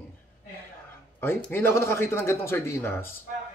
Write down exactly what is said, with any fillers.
Ay, ngayon ako nakakita ng gantong sardinas.